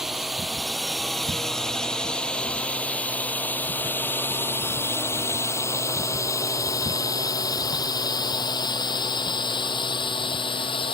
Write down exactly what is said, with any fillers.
(no speech)